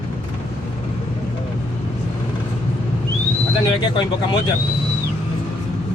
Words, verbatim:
Acha niweke kwa imboka moja.